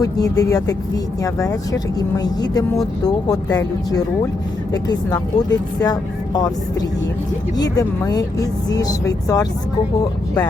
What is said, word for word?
Сьогодні дев'яте квітня вечір і ми їдемо до готелю Тіроль, який знаходиться в Австрії. Їдемо ми зі швейцарського Берна.